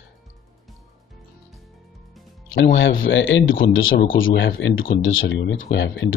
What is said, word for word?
And we have uh, end condenser, because we have end condenser unit. We have end